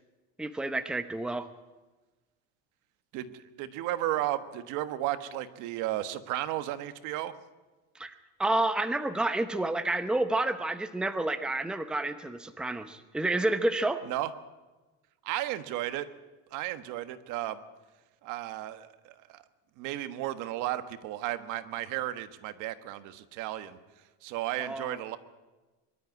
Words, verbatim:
he played that character well. Did Did you ever uh, Did you ever watch like the uh, Sopranos on H B O? Uh, I never got into it. Like I know about it, but I just never like I never got into the Sopranos. Is it Is it a good show? No, I enjoyed it. I enjoyed it. Uh, uh, maybe more than a lot of people. I my my heritage, my background is Italian, so I enjoyed oh. a lot.